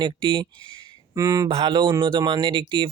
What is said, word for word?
একটি ভালো উন্নত মানের একটি